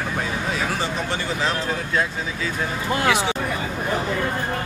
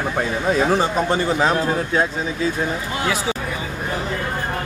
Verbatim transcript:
पाइदैन हेर्नु न कम्पनीको नाम छैन ट्याग छैन केही छैन यसको